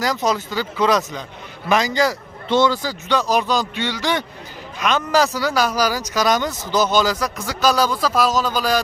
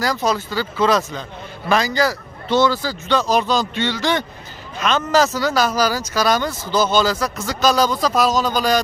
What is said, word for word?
ham solishtirib ko'rasizlar. Menga to'g'risi juda arzon tuyuldi. Hammasini narxlarini chiqaramiz. Xudo xolasa qiziqqanlar bo'lsa Farg'ona viloyati